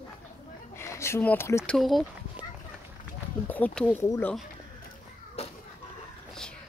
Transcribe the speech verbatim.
Je vous montre le taureau. Le gros taureau là.